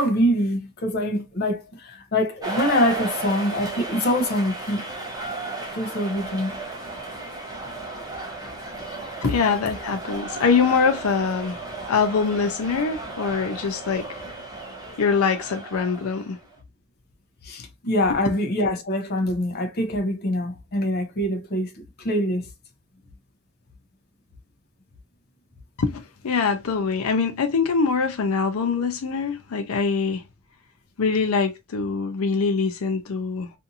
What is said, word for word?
Not really, because like like like when I like a song, I play, it's always on repeat, just every time. Yeah, that happens. Are you more of a album listener or just like your likes at random? Yeah, I re- yeah I select randomly. I pick everything out and then I create a place playlist. Yeah, totally. I mean, I think I'm more of an album listener. Like I really like to really listen to